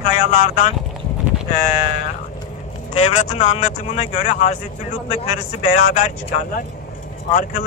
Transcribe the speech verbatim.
kayalardan e, Tevrat'ın anlatımına göre Hazreti Lut'la karısı beraber çıkarlar. Arkaları